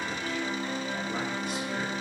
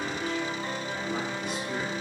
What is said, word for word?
(no speech)